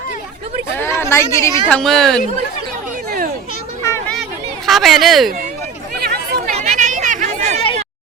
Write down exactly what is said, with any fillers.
नायगिरि बिथांमोन खाबायानो